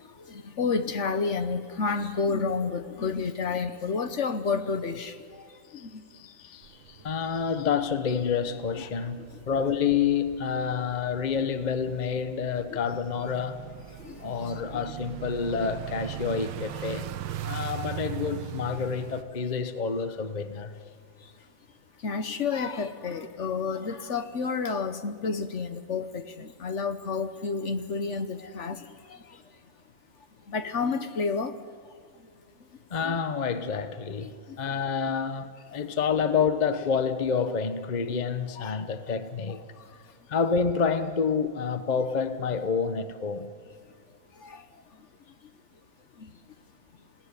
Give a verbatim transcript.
Oh, Italian. You can't go wrong with good Italian food. What's your go-to dish? Uh, that's a dangerous question. Probably a really well made uh, carbonara or a simple uh, casio e pepe. Uh, but a good margarita pizza is always a winner. Cashew e pepe. Uh, that's a pure uh, simplicity and perfection. I love how few ingredients it has, but how much flavor. Oh, exactly. Uh, it's all about the quality of ingredients and the technique. I've been trying to uh, perfect my own at home.